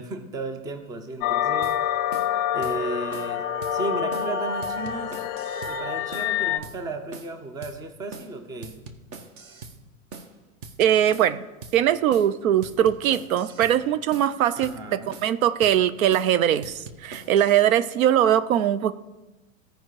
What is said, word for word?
todo el tiempo, sí. Entonces, eh, sí, mira que las damas chinas me parece chévere, pero nunca la he aprendido a jugar. ¿Sí es fácil o qué? Eh, bueno, tiene sus, sus truquitos, pero es mucho más fácil, te comento, que el, que el ajedrez. El ajedrez yo lo veo como un poco